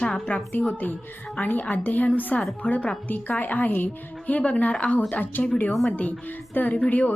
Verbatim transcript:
प्राप्ती होते आणि अध्यायानुसार फळप्राप्ती काय आहे हे बघणार आहोत आजच्या व्हिडिओमध्ये। तर व्हिडिओ